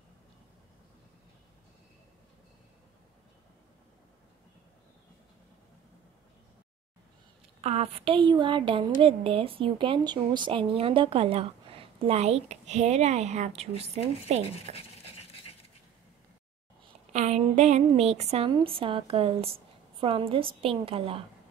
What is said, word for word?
After you are done with this, you can choose any other color. Like here I have chosen pink. And then make some circles from this pink color.